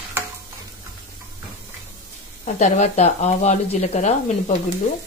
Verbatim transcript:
ఆ తర్వాత ఆవాలు, జీలకర్ర, మినపగుళ్ళు,